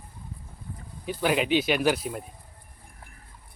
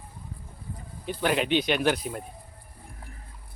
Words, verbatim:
हेच फरक आहे देशी आणि जर्सीमध्ये.